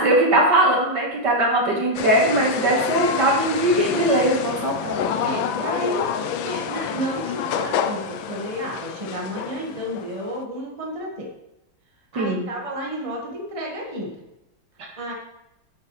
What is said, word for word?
sei o que tá falando, né? Que tá na nota de entrega, mas deve ser tá no direito de ler, não só chegar amanhã, então deu algum contratei. Aí tava lá em nota de entrega ainda. Ah,